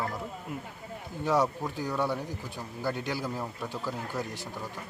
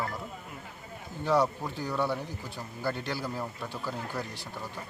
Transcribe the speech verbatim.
ఉన్నారు. ఇంకా పూర్తి వివరాలు అనేది కొంచెం ఇంకా డీటెయిల్గా మేము ప్రతి ఒక్కరిని ఎంక్వైరీ చేసిన తర్వాత